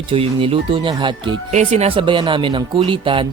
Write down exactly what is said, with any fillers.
yung niluto niyang hotcake, eh sinasabayan namin ng kulitan